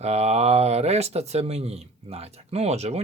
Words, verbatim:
А решта це мені натяк. Ну, отже,